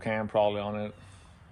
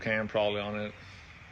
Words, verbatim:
Cam probably on it.